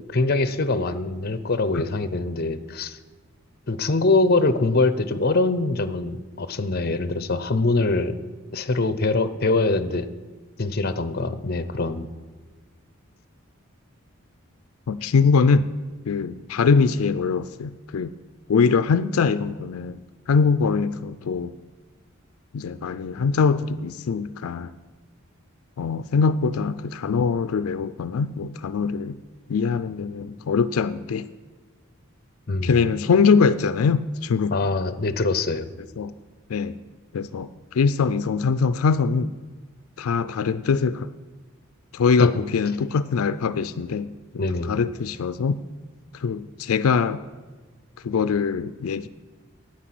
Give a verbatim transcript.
굉장히 수요가 많을 거라고 예상이 되는데, 좀 중국어를 공부할 때 좀 어려운 점은 없었나요? 예를 들어서 한문을 새로 배워, 배워야 된다든지라던가, 네, 그런, 어, 중국어는 그 발음이 제일 어려웠어요. 그 오히려 한자 이런 거는 한국어에서도 이제 많이 한자어들이 있으니까 어, 생각보다 그 단어를 외우거나 뭐 단어를 이해하는 데는 어렵지 않은데 걔네는 음, 성조가 있잖아요. 중국은. 아, 네, 들었어요. 그래서 네, 그래서 일성, 이성, 삼성, 사성이 다 다른 뜻을 갖 저희가 보기에는 똑같은 알파벳인데 다 네네. 다른 뜻이어서 그리고 제가 그거를 얘기